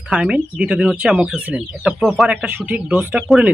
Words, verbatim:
Thymine, দ্বিতীয় দিন হচ্ছে অ্যামক্সিসিলিন। একটা প্রপার একটা সঠিক ডোজটা করে নিন।